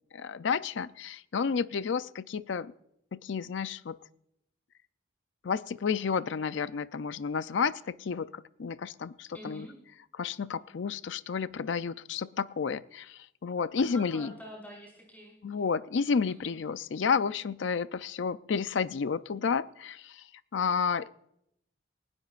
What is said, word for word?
э, дача, и он мне привез какие-то такие, знаешь, вот пластиковые ведра, наверное, это можно назвать. Такие вот, как, мне кажется, там что там, Мгм. квашеную капусту, что ли, продают, вот что-то такое. Вот, и Ага, да, земли. да, да, есть такие. Вот, и земли привез. И я, в общем-то, это все пересадила туда. А,